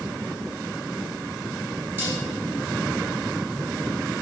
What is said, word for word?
(no speech)